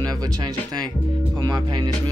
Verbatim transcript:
Never change a thing. Put my pain in this music.